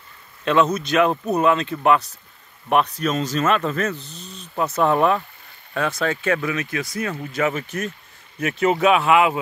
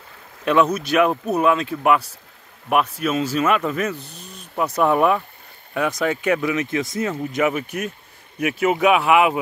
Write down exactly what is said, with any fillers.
ela rodeava por lá naquele baci, baciãozinho lá, tá vendo? Zzz, passava lá, ela saía quebrando aqui assim, ó, rodeava aqui, e aqui eu garrava